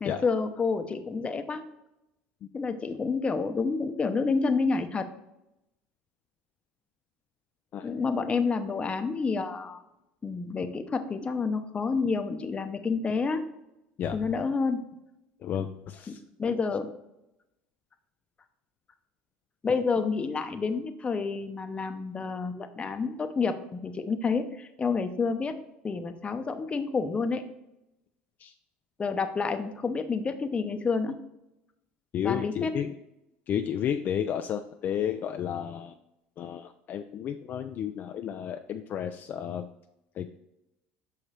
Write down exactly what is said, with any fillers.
Ngày Dạ. xưa cô của chị cũng dễ quá, thế là chị cũng kiểu đúng cũng kiểu nước đến chân mới nhảy thật. À, Mà bọn em làm đồ án thì ờ, ừ, về kỹ thuật thì chắc là nó khó hơn nhiều, bọn chị làm về kinh tế á thì nó dạ. đỡ hơn. Vâng. Bây giờ bây giờ nghĩ lại đến cái thời mà làm ờ, luận án tốt nghiệp thì chị mới thấy eo ngày xưa viết gì mà sáo rỗng kinh khủng luôn ấy. Giờ đọc lại không biết mình viết cái gì ngày xưa nữa, toàn kiểu lý chị thuyết. viết kiểu chị viết để gọi sao để gọi là ờ, em cũng biết nói như nào ấy là impress ờ, thầy